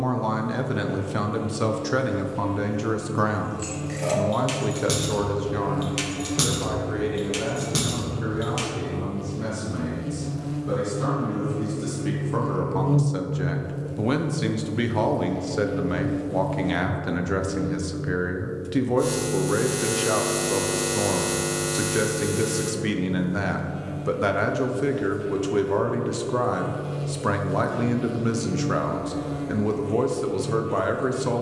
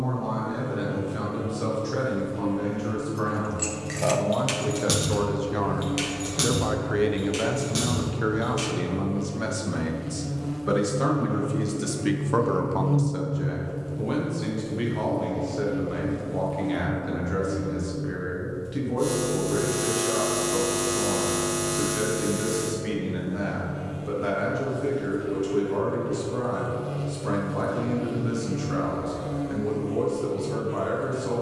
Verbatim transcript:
Moorline evidently found himself treading upon dangerous ground. He wanted to test short his yarn, thereby creating a vast amount of curiosity among his messmates, but he sternly refused to speak further upon the subject. "The wind seems to be hauling," he said to me, walking aft and addressing his superior. Fifty voices were raised in shouts above the storm, suggesting this expedient and that, but that agile figure, which we have already described, sprang lightly into the mizzen shrouds, and with a voice that was heard by every soul